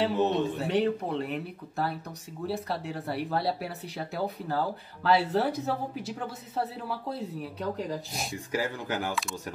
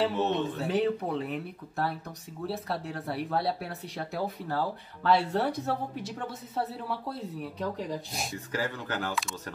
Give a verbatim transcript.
Meio polêmico, tá? Então segure as cadeiras aí, vale a pena assistir até o final. Mas antes eu vou pedir pra vocês fazerem uma coisinha, que é o que, gatinho? Se inscreve no canal se você não